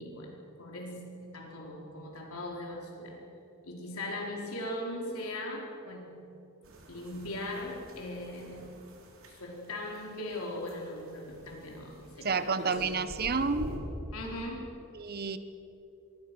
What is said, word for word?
y bueno, pobres están como, como tapados de basura. Y quizá la misión sea, bueno, limpiar eh, su estanque o, bueno, no, no, no estanque no. O sea, contaminación. Uh-huh. Y